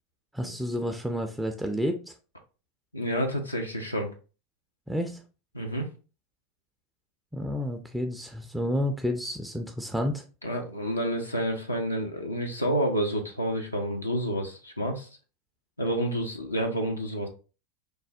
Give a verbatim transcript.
Hast du so was schon mal vielleicht erlebt? Ja, tatsächlich schon. Echt? Mhm. Ah, okay, das, so, okay, das ist interessant. Ja, und dann ist seine Freundin nicht sauer, aber so traurig, warum du sowas nicht machst. Ja, warum du, ja, warum du sowas